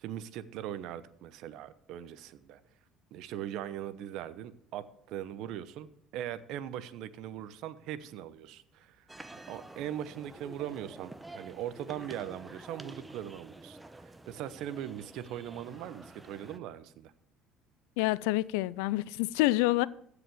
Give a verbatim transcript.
İşte misketler oynardık mesela öncesinde. İşte böyle yan yana dizerdin, attığını vuruyorsun. Eğer en başındakini vurursan hepsini alıyorsun. Ama en başındakini vuramıyorsan, hani ortadan bir yerden vuruyorsan vurduklarını alıyorsun. Mesela senin böyle misket oynamanın var mı? Misket oynadım da öncesinde. Ya tabii ki ben bir kız çocuğu olarak.